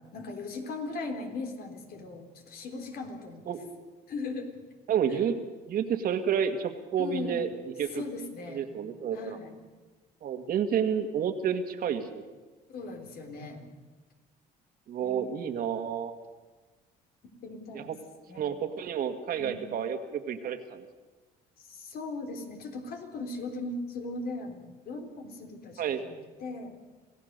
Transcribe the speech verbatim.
なんかよじかんぐらいのイメージなんですけど、ちょっとよん、ごじかんだと思います。多分言う、言うてそれくらい直行便で行ける感じですもんね。そうですね。はい、全然思ったより近いですね。そうなんですよね。もういいなぁ。行ってみたいですね。その他にも海外とかはよくよく行かれてたんですか？そうですね。ちょっと家族の仕事の都合で、ヨーロッパに住んでた時期があって、